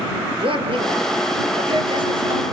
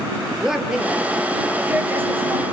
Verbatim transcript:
You are brave.